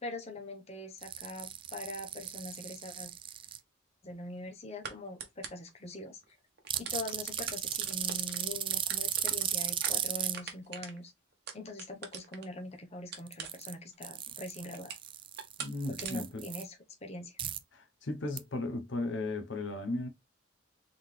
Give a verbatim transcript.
pero solamente es acá para personas egresadas de la universidad como ofertas exclusivas. Y todas las ofertas exigen un mínimo como de experiencia de cuatro años, cinco años. Entonces tampoco es como una herramienta que favorezca mucho a la persona que está recién graduada, porque sí, no pues, tiene eso, experiencia. Sí, pues por, por, eh, por el lado de mi,